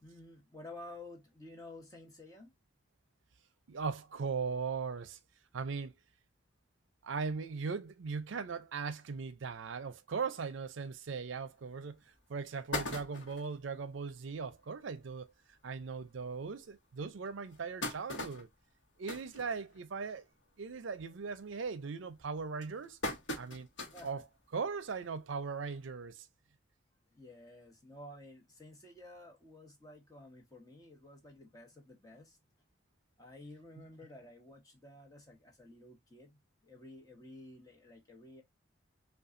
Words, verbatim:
Mm, what about, do you know Saint Seiya? Of course. I mean, I mean, you you cannot ask me that. Of course, I know Sensei. Yeah, of course. For example, Dragon Ball, Dragon Ball Z. Of course, I do. I know those. Those were my entire childhood. It is like if I. It is like if you ask me, hey, do you know Power Rangers? I mean, of course, I know Power Rangers. Yes, no, I mean, Saint Seiya was like, I mean, for me, it was like the best of the best. I remember that I watched that as a, as a little kid. Every every li- like every